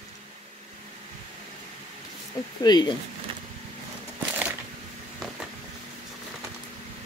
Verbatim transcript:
Let's see.